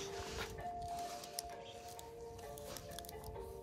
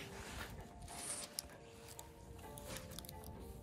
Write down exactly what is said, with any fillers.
(no speech)